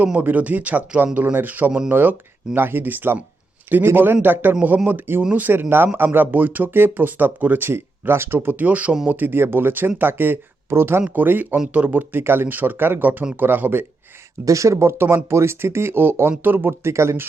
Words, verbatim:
বৈষম্য বিরোধী ছাত্র আন্দোলনের সমন্বয়ক নাহিদ ইসলাম। তিনি বলেন, ডাক্তার মোহাম্মদ ইউনূসের নাম আমরা বৈঠকে প্রস্তাব করেছি। রাষ্ট্রপতিও সম্মতি দিয়ে বলেছেন তাকে প্রধান করেই অন্তর্বর্তীকালীন সরকার গঠন করা হবে। দেশের বর্তমান পরিস্থিতি ও অন্তর্বর্তীকালীন